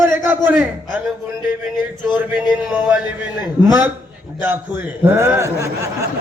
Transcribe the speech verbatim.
का कोण आहे? आम्ही गुंडे बी नाही, चोर बी नाही, मवाली बी नाही. मग डाकू आहे.